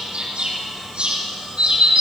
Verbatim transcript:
(no speech)